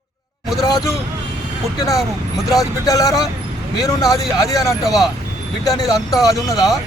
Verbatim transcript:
ముదిరాజు పుట్టిన ముదిరాజు బిడ్డలారా మీరు నాది అది అని అంటావా? బిడ్డ అనేది అంతా అది ఉన్నదా?